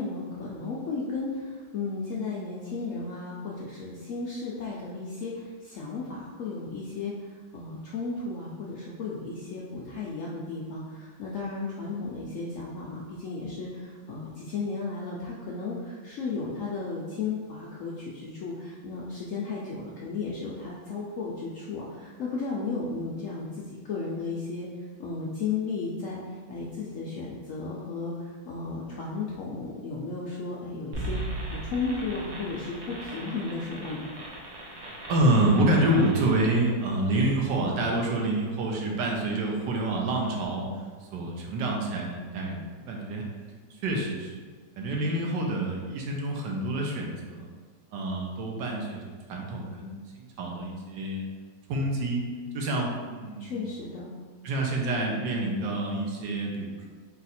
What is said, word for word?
呢，可能会跟嗯现在年轻人啊，或者是新世代的一些想法会有一些呃冲突啊，或者是会有一些不太一样的地方。那当然，传统的一些想法嘛，毕竟也是呃几千年来了，它可能是有它的精华可取之处。那时间太久了，肯定也是有它糟粕之处啊。那不知道你有没有这样自己个人的一些嗯、呃经历，在哎自己的选择和呃传统有没有说哎有一些呃冲突啊，或者是不平衡的时候呢？呃，我感觉我们作为呃零零后啊，大家都说零零后是伴随着互联网浪潮所成长起来的一代人，我感觉确实是，感觉零零后的一生中很多的选择，呃，都伴随着传统跟新潮的一些冲击，就像嗯，确实的。就像现在面临的一些，比如说